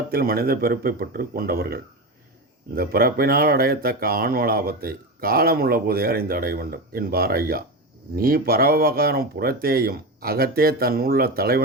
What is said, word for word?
மனித பிறப்பை பெற்று கொண்டவர்கள் இந்த பிறப்பினால் அடையத்தக்க ஆன்ம லாபத்தை காலமுள்ள போதே அறிந்து அடைய வேண்டும் என்பார் ஐயா. நீ பரவகாரம் புறத்தேயும் அகத்தே தன்னுள்ள தலைவன்